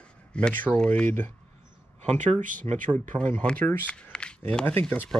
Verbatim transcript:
Metroid Hunters, Metroid Prime Hunters, and I think that's probably